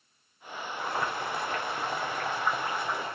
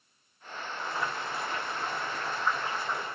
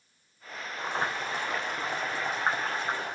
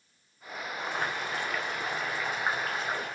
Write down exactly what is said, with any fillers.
(no speech)